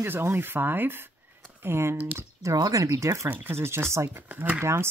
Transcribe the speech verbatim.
There's only five, and they're all going to be different because it's just like no down